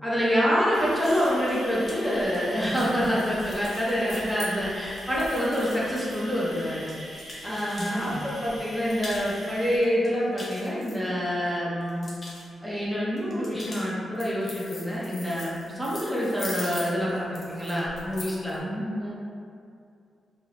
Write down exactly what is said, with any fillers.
அதில யார வச்சாலும் அவர் நடிக்கிறது எனக்கு அந்த படத்துல வந்து ஒரு சக்சஸ் கொண்டு வருவாரு. அ அப்புறம் பார்த்தீங்கன்னா, இந்த பழைய இதெல்லாம் பார்த்தீங்கன்னா, இந்த இன்னொரு இன்னொரு விஷயம் நான் இப்ப தான் யோசிச்சுட்டு இருந்தேன். இந்த சமுத்திரக்கனி சாரோட இதெல்லாம் பார்த்துருக்கீங்களா? மூவிஸ்லாம்.